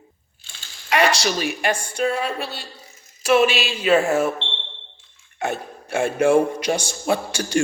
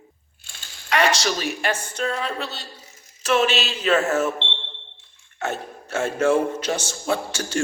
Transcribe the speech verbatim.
Actually, Esther, I really don't need your help. I, I know just what to do.